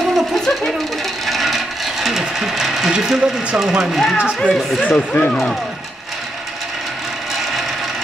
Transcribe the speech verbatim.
Did you feel that in song, Juan? You just break it. It's so thin, huh?